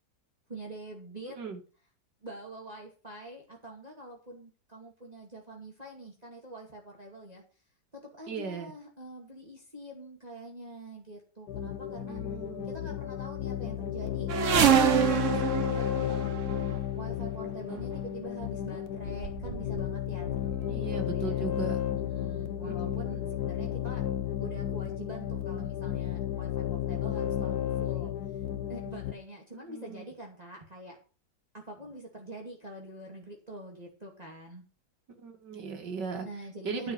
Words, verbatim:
punya debit, Mhm. bawa WiFi, atau enggak kalaupun kamu punya Java MiFi nih, kan itu WiFi portable ya, tetep aja, Iya. eee, beli eSIM kayaknya gitu. Kenapa? Karena kita nggak pernah tahu nih apa yang terjadi kalau misalnya, mmm, WiFi portable-nya tiba-tiba habis baterai, kan bisa banget ya Iya, gitu betul ya. juga. Mhm, walaupun sebenarnya kita udah kewajiban tuh kalau misalnya WiFi portable harus selalu full, eh, baterainya. Cuman bisa jadi kan Kak, kayak apapun bisa terjadi kalau di luar negeri tuh, gitu kan. Mhm, iya iya. Nah, Jadi jadinya beli